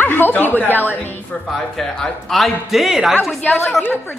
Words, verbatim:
I you hope you would yell at me. For five K. I, I did. I, I just, would yell at you for